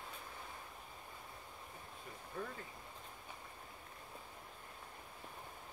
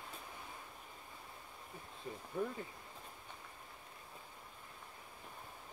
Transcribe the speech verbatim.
So pretty.